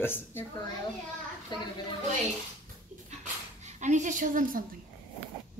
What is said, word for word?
You're for real? Taking a video. Wait. I need to show them something.